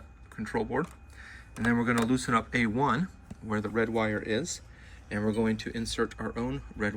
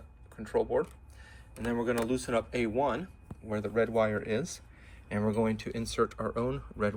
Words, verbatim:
control board. And then we're going to loosen up A one, where the red wire is, and we're going to insert our own red